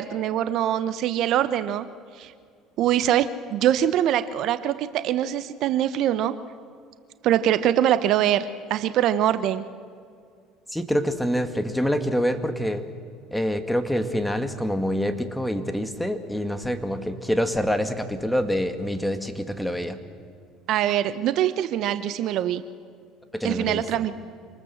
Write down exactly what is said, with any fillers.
Cartoon Network no, no seguía el orden, ¿no? Uy, ¿sabes? Yo siempre me la... Ahora creo que está... eh, No sé si está en Netflix o no, pero creo, creo que me la quiero ver. Así, pero en orden. Sí, creo que está en Netflix. Yo me la quiero ver porque eh, creo que el final es como muy épico y triste y no sé, como que quiero cerrar ese capítulo de mi yo de chiquito que lo veía. A ver, ¿no te viste el final? Yo sí me lo vi. Oye, El no me lo he final lo visto. transmití.